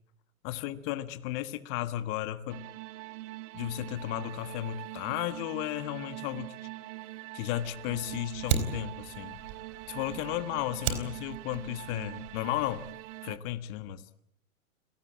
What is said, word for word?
A sua insônia, tipo, nesse caso agora, foi de você ter tomado o café muito tarde ou é realmente algo que, te- que já te persiste há um tempo, assim? Você falou que é normal, assim, mas eu não sei o quanto isso é... Normal não, frequente, né? Mas...